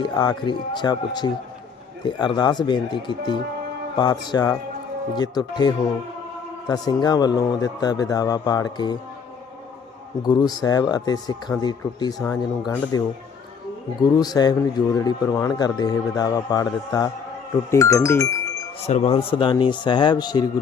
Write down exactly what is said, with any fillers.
आखिरी इच्छा पुछी ते अरदास बेनती कीती। पातशाह जे तुठे हो तां ਸਿੰਘਾਂ ਵੱਲੋਂ ਦਿੱਤਾ ਵਿਦਾਵਾ ਪਾੜ ਕੇ ਗੁਰੂ ਸਾਹਿਬ ਅਤੇ ਸਿੱਖਾਂ ਦੀ ਟੁੱਟੀ ਸਾਂਝ ਨੂੰ ਗੰਢ ਦਿਓ। ਗੁਰੂ ਸਾਹਿਬ ਨੇ ਜੋਦੜੀ ਪ੍ਰਵਾਨ ਕਰਦੇ ਹੋਏ ਵਿਦਾਵਾ ਪਾੜ ਦਿੱਤਾ। ਟੁੱਟੀ ਗੰਢੀ ਸਰਬੰਸਦਾਨੀ ਸਾਹਿਬ ਸ਼੍ਰੀ ਗੁਰੂ